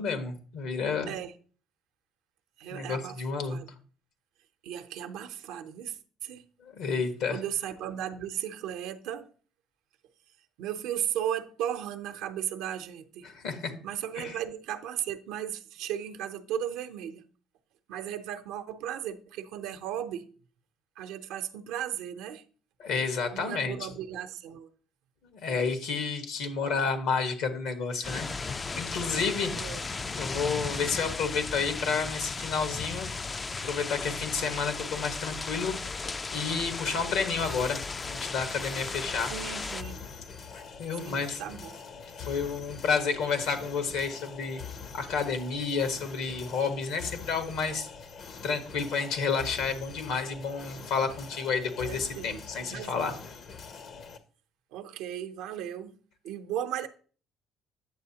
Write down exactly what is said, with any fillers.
mesmo. Vira É, é, um é negócio de abafado. maluco. E aqui é abafado, viu? Eita. Quando eu saio para andar de bicicleta, meu filho, o sol é torrando na cabeça da gente. Mas só que a gente vai de capacete, mas chega em casa toda vermelha. Mas a gente vai com o maior prazer, porque quando é hobby, a gente faz com prazer, né? Não é por Exatamente. obrigação. É aí que, que mora a mágica do negócio, né? Inclusive, eu vou ver se eu aproveito aí para nesse finalzinho, aproveitar que é fim de semana que eu tô mais tranquilo e puxar um treininho agora, antes da academia fechar. Sim, sim, Eu, sim, mas tá bom. foi um prazer conversar com você aí sobre academia, sobre hobbies, né? Sempre algo mais tranquilo pra gente relaxar, é bom demais e bom falar contigo aí depois desse tempo, sem se Mas falar. ok, valeu. E boa malha.